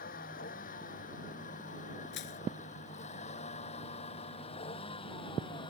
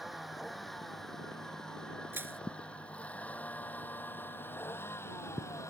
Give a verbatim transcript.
(no speech)